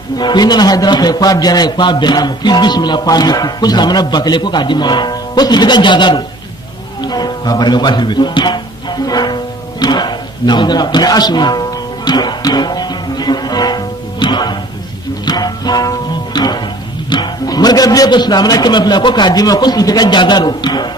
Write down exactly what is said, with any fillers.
ina na hadra fa kwa jara kwa benam ki bismillah kwa ni ko samana bakale ko ka di mo ko si bidan jazado ka bar ko asir bit na hadra fa ashu magar biya ko samana ke mafla ko ka di mo ko si bidan jazado